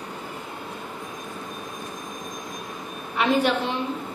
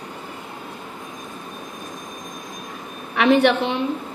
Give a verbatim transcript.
আমি যখন